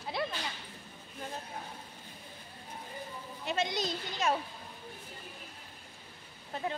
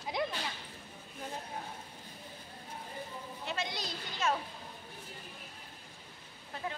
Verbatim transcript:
Ada banyak. Eh, Fadli, sini kau. Kau taruh